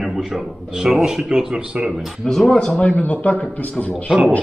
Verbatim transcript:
Обучала. Да. Шарошить отвір всередині. Називається вона іменно так, як ти сказав. Шарош.